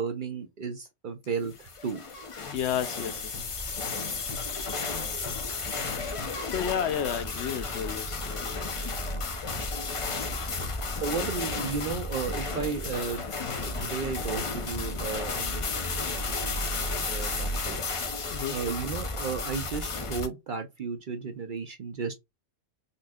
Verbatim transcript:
Learning is a wealth too. Yes, yes, yes. So yeah, yeah, I agree with you. Yes. So what do you you know? Uh, if I uh, today I talk with you uh, uh, Marshall, uh, Mhm. you know, uh, I just hope that future generation just